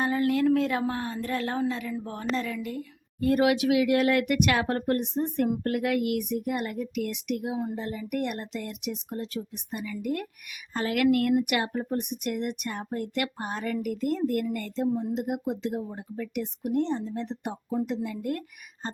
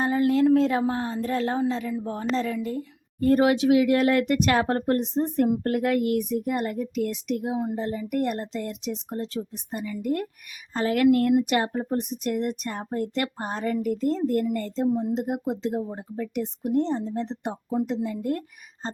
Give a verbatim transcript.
Channel నేను మీరమ్మ. అందరూ ఎలా ఉన్నారండి? బాగున్నారండి? ఈరోజు వీడియోలో అయితే చేపల పులుసు సింపుల్గా ఈజీగా అలాగే టేస్టీగా ఉండాలంటే ఎలా తయారు చేసుకోవాలో చూపిస్తానండి. అలాగే నేను చేపల పులుసు చేసే చేప అయితే పారండి. ఇది దీనిని అయితే ముందుగా కొద్దిగా ఉడకబెట్టేసుకుని అందు మీద తొక్కు ఉంటుందండి, ఆ